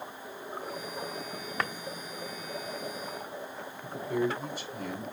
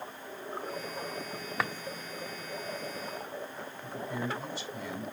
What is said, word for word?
Here each hand